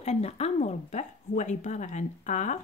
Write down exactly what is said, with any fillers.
أن أ مربع هو عبارة عن أ